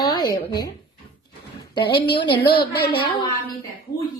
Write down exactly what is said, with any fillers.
โอ้ยโอเคแต่ไอ้มิวเนี่ยเลิกได้แล้วมีแต่ผู้หญิง